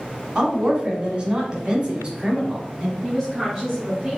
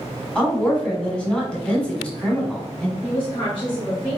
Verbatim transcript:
All warfare that is not defensive is criminal. And he was conscious of a